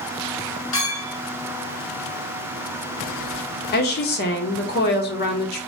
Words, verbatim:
As she sang, the coils around the